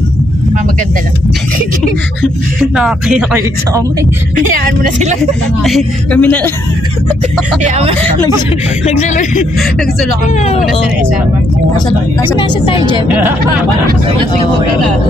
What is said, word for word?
Ah, maganda lang. Nakakaya kayo sa kamay. Hayaan mo na sila. Kami na. Hayaan mo. Nagsulo. Nagsulo ka. Huwag na sila isama. Nasa tayo, Jeff.